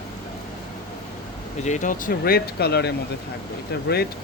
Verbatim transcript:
এই যে এটা হচ্ছে রেড কালারের মধ্যে থাকবে, এটা রেড